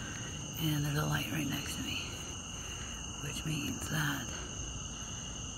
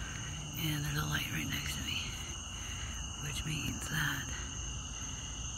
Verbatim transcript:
And there's a light right next to me, which means that